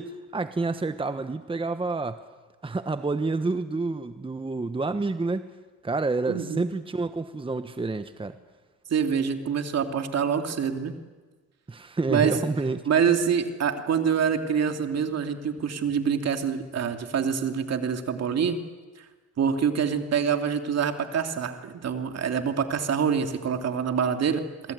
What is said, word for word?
Ah, quem acertava ali pegava a, a bolinha do, do, do, do amigo, né? Cara, era, sempre tinha uma confusão diferente, cara. Você vê, a gente começou a apostar logo cedo, né? É, Mas, realmente. mas assim, a- quando eu era criança mesmo, a gente tinha o costume de brincar, essas- ah, de fazer essas brincadeiras com a bolinha, porque o que a gente pegava a gente usava para caçar. Então, era bom para caçar rolinha. Você colocava na baladeira, aí